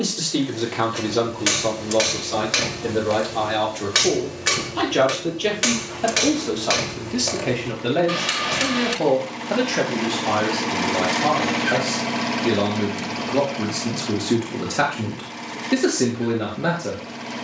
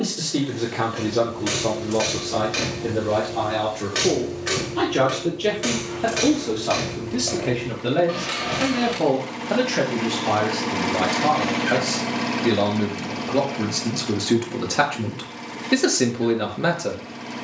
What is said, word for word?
Mister Stevens' account of his uncle's sudden loss of sight in the right eye after a fall, I judged that Geoffrey had also suffered from dislocation of the lens and therefore had a tremulous iris in the right eye. Twice the alarm of the clock, for instance, with a suitable attachment, is a simple enough matter.